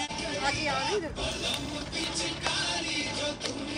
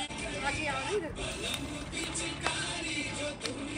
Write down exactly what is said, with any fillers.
आगे आ नहीं